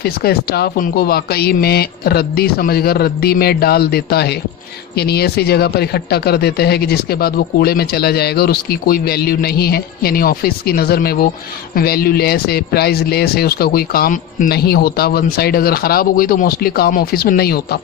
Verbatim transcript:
इसका स्टाफ उनको वाकई में रद्दी समझकर रद्दी में डाल देता है, यानी ऐसी जगह पर इकट्ठा कर देता है कि जिसके बाद वो कूड़े में चला जाएगा और उसकी कोई वैल्यू नहीं है, यानी ऑफिस की नज़र में वो वैल्यू लेस है, प्राइस लेस है, उसका कोई काम नहीं होता। वन साइड अगर ख़राब हो गई तो मोस्टली काम ऑफिस में नहीं होता।